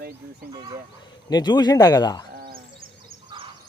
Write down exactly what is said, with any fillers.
నేను చూసిండా కదా